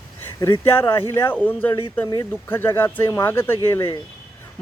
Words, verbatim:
रित्या राहिल्या ओंजळीत मी दुःख जगाचे मागत गेले.